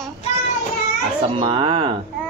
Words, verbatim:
Asam mah.